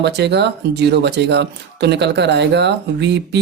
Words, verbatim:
बचेगा, जीरो बचेगा। तो निकल कर आएगा वी पी